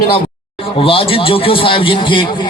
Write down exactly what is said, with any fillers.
वाजिद जोकियो साहिब जिन खे